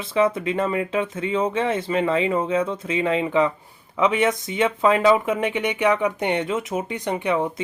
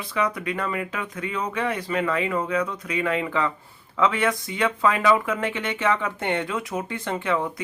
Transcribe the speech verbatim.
का, तो denominator three हो गया, इसमें नाइन हो गया, तो थ्री नाइन का। अब यह सी एफ फाइंड आउट करने के लिए क्या करते हैं, जो छोटी संख्या होती